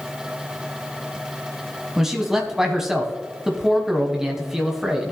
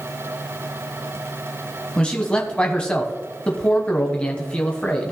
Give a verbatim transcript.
When she was left by herself, the poor girl began to feel afraid.